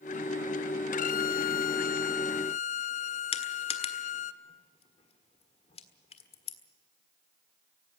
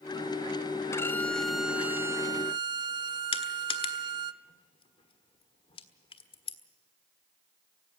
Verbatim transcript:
(no speech)